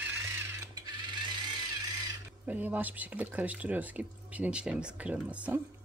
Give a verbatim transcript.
Böyle yavaş bir şekilde karıştırıyoruz ki pirinçlerimiz kırılmasın.